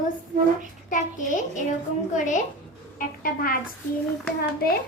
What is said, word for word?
টোস্টটাকে এরকম করে একটা ভাঁজ দিয়ে নিতে হবে।